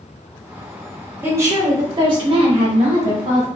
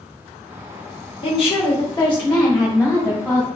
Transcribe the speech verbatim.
Then surely the first man had no other father.